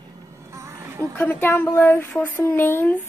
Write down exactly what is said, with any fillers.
And comment down below for some names